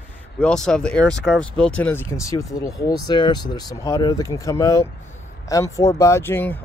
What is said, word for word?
We also have the air scarves built in, as you can see, with the little holes there, so there's some hot air that can come out. M four badging